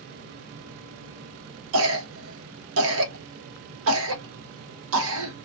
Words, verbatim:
(no speech)